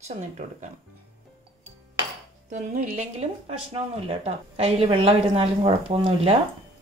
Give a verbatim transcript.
കുറച്ചൊന്നിട്ട് കൊടുക്കണം. ഇതൊന്നും ഇല്ലെങ്കിലും പ്രശ്നമൊന്നുമില്ല കേട്ടോ. കയ്യിൽ വെള്ളം ഇരുന്നാലും കുഴപ്പമൊന്നുമില്ല.